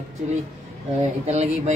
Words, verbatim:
Actually, uh, ita lagi ba